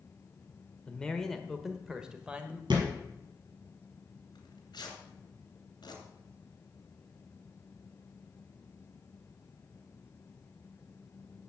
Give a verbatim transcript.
The marionette opened the purse to find them.